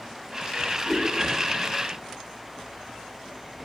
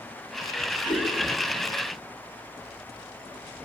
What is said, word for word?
(no speech)